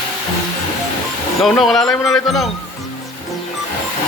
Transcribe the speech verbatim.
Nong, Nong, alalay mo na rito, Nong.